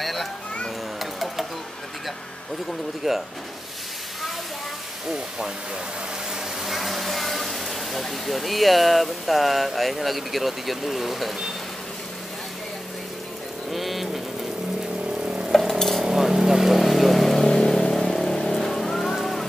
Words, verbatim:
Lumayan lah. Lumayan. Cukup untuk bertiga. Oh, cukup untuk bertiga? Oh, panjang. Roti John. Iya, bentar. Ayahnya lagi bikin roti John dulu. Hmm. Mantap roti John.